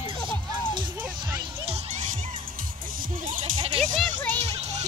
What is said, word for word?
You can't play with it.